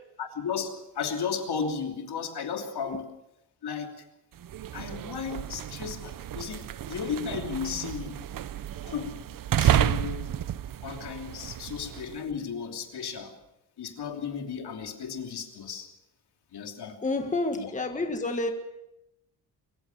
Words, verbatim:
I should just I should just hug you because I just found like I why stress my you see the only time you see me one kind so special let me use the word special is probably maybe I'm expecting visitors. You understand? Mm-hmm. Yeah, maybe it's only